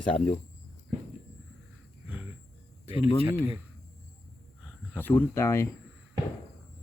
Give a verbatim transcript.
สามอยู่คนบ่มีศูนย์ตาย